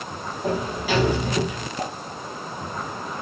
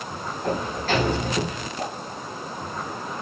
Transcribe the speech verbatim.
(no speech)